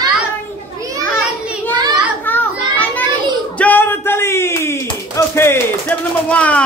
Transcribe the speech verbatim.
Jonathan Lee. Okay, step number one.